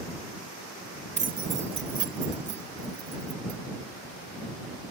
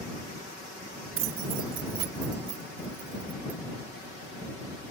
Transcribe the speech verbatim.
(no speech)